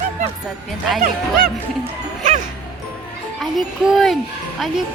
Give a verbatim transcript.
Maksud Pin, alikun. Alikun! Alikun!